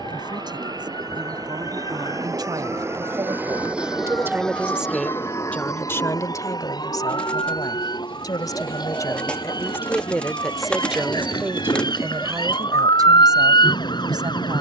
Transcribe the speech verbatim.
and free tickets, they would follow him on in triumph and full of hope. Until the time of his escape, John had shunned entangling himself with a wife. Service to Henry Jones, at least he admitted that said Jones craved him and had hired him out to himself for seven dollars.